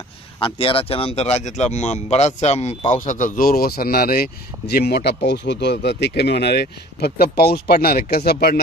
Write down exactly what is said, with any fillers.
आणि तेराच्या नंतर राज्यातला बराचसा पावसाचा जोर ओसरणार आहे. जे मोठा पाऊस होत होता ते कमी होणार आहे. फक्त पाऊस पडणार आहे, कसं पडणार